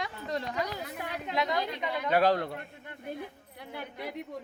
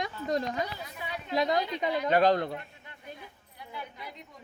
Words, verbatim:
दोनों, हाँ? लगाओ टीका लगाओ लगाओ लगाओ